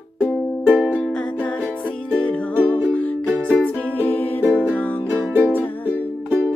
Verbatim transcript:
I thought I'd seen it all, 'cause it's been a long, long time.